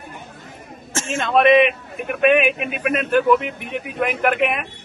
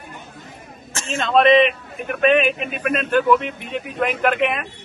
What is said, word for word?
तीन हमारे इधर पे एक इंडिपेंडेंट थे, वो भी बीजेपी ज्वाइन कर गए हैं।